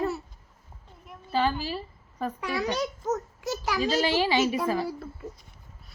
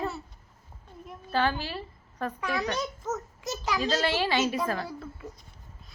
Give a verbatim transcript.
Tamil first paper இதுலயே ninety seven